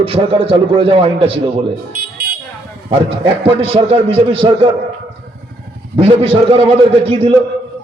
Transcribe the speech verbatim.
সরকারে চালু করে যাওয়া আইনটা ছিল বলে। আর এক পার্টির সরকার বিজেপি সরকার, বিজেপি সরকার আমাদেরকে কি দিল?